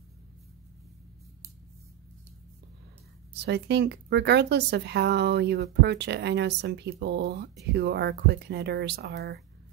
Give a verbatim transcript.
So I think regardless of how you approach it, I know some people who are quick knitters are